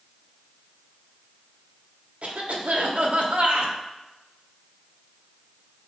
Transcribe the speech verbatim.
(no speech)